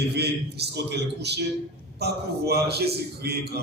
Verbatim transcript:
Lever, côté le coucher, pas pour voir Jésus-Christ